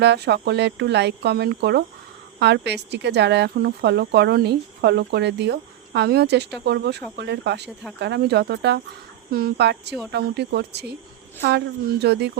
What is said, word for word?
সকলে একটু like comment করো, আর পেজটিকে যারা এখনও ফলো করোনি ফলো করে দিও। আমিও চেষ্টা করব সকলের পাশে থাকার, আমি যতটা পারছি মোটামুটি করছি। আর যদি